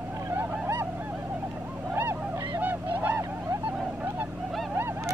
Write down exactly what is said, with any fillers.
(no speech)